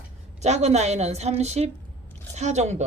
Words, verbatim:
작은 아이는 삼십사 정도.